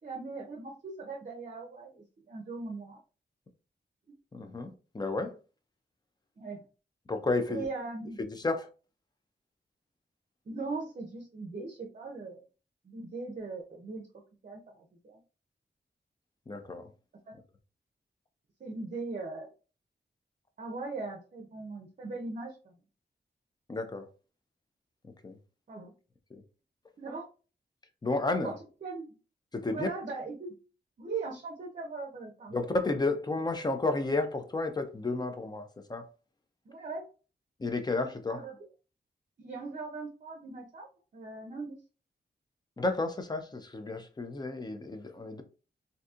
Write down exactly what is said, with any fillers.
Ja, mais euh, mon fils rêve d'aller à Hawaï aussi. Un jour, on ira. Mhm. Ben ouais. Ouais. Pourquoi il fait, Et euh, il fait du surf? non, c'est juste l'idée, je sais pas, le- l'idée de l'île tropicale paradisiaque. D'accord. Enfin, c'est l'idée. Euh, Hawaï a un très bon, une très belle image quand même. D'accord. Ok. Pardon. Ok. Non, Bon, en Anne, tout cas, c'était bien. voilà, bah écoute, oui, enchanté de t'avoir euh, Donc parlé. toi, t'es de... toi, moi, je suis encore hier pour toi et toi, t'es demain pour moi, c'est ça? Ouais, ouais. Il est quelle heure chez toi? Euh, il est onze heures vingt-trois du matin, euh, lundi. D'accord, c'est ça, c'est c'est bien ce que je disais. il- il- on est deux.